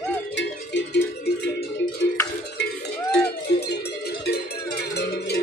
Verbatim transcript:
(no speech)